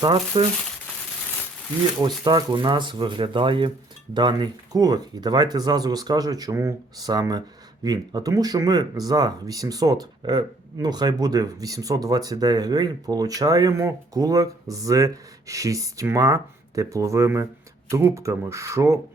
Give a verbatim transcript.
стати. І ось так у нас виглядає даний кулер. І давайте зразу розкажу, чому саме він. А тому що ми за вісімсот, ну хай буде вісімсот двадцять дев'ять гривень, получаємо кулер з шістьма тепловими трубками, що